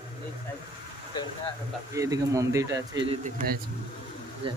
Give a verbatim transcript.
ये देखिए मंदिर टा अच्छे देखा